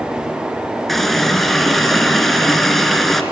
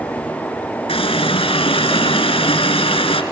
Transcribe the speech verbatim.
(no speech)